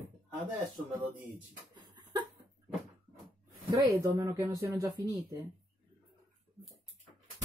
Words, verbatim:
Adesso me lo dici. Credo, a meno che non siano già finite.